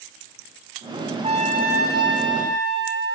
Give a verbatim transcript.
(no speech)